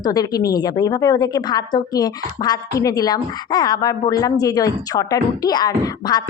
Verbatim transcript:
তোদেরকে নিয়ে যাবো। এভাবে ওদেরকে ভাতও ভাত কিনে দিলাম। হ্যাঁ, আবার বললাম যে ছটা রুটি আর ভাত